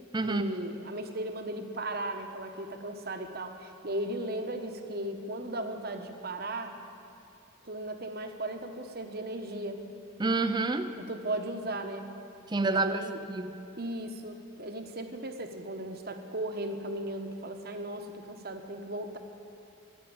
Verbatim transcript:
Uhum. A mente dele manda ele parar, né? Falar que ele tá cansado e tal. E aí ele lembra disso, que quando dá vontade de parar, tu ainda tem mais de quarenta por cento de energia. Uhum. Que tu pode usar, né? Que ainda dá pra seguir. Isso. A gente sempre pensa assim, quando a gente tá correndo, caminhando, que fala assim, ai nossa, eu tô cansado, tenho que voltar.